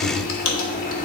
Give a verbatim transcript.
(no speech)